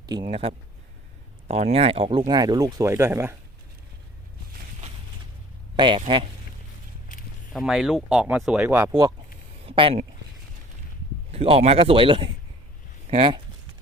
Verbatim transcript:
กิ่งนะครับตอนง่ายออกลูกง่ายดูลูกสวยด้วยเห็นปะแปลกแฮะทำไมลูกออกมาสวยกว่าพวกแป้นคือออกมาก็สวยเลยนะ